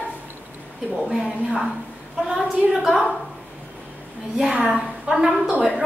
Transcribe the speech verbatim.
Thì bố mẹ mới hỏi: con lo chi rồi con? Dạ con năm tuổi rồi.